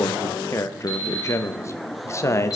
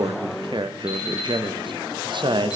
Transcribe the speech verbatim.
character of their generals. Besides,